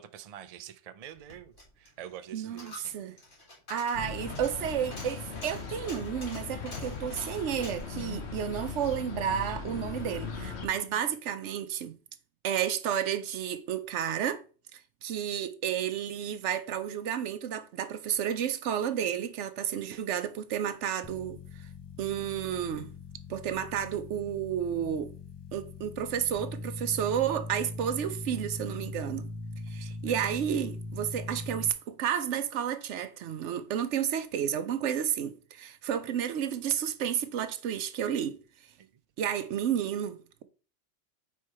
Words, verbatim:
outra personagem, aí você fica, meu Deus. Aí eu gosto desse vídeo. Nossa. Assim. Ai, eu sei, eu tenho um, mas é porque eu tô sem ele aqui e eu não vou lembrar o nome dele. Mas basicamente é a história de um cara que ele vai para o julgamento da, da professora de escola dele, que ela tá sendo julgada por ter matado um... por ter matado o, um, um professor, outro professor, a esposa e o filho, se eu não me engano. E aí, você, acho que é o, o caso da escola Chatham, eu, eu não tenho certeza, alguma coisa assim. Foi o primeiro livro de suspense e plot twist que eu li. E aí, menino,